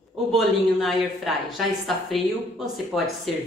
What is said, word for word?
O bolinho na air fry já está frio, você pode servir.